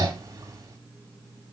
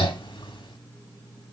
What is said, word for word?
(no speech)